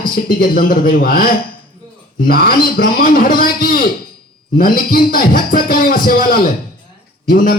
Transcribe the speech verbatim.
ಸಿಟ್ಟಿಗೆದ್ಲಂದ್ರ ದೈವ ನಾನಿ ಬ್ರಹ್ಮಾಂಡ ಹಡದಾಕಿ ನನಗಿಂತ ಹೆಚ್ಚ ಇವ ಸೇವಾಲಲ್ಲ ಇವ್